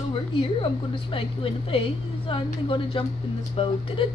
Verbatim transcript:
Over here, I'm gonna smack you in the face. I'm gonna jump in this boat.